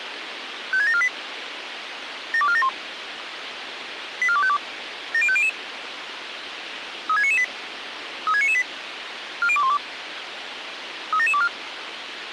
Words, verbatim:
(no speech)